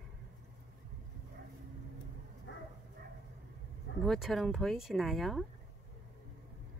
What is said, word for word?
무엇처럼 보이시나요?